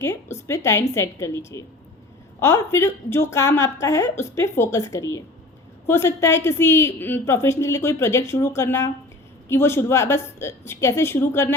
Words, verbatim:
के उस पर टाइम सेट कर लीजिए और फिर जो काम आपका है उस पर फोकस करिए। हो सकता है किसी प्रोफेशनली कोई प्रोजेक्ट शुरू करना कि वो शुरुआत बस कैसे शुरू करना